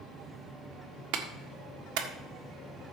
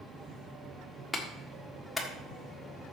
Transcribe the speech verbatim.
(no speech)